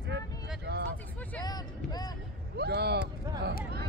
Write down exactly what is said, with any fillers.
Good job. Good job.